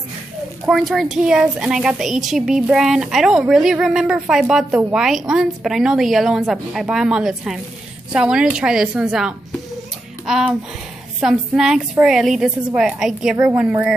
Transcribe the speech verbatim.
corn tortillas, and I got the H E B brand. I don't really remember if I bought the white ones, but I know the yellow ones, I, I buy them all the time. So I wanted to try this ones out. Um, some snacks for Ellie. This is what I give her when we're